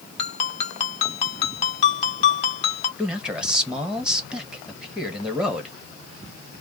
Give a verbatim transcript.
Soon after, a small speck appeared in the road.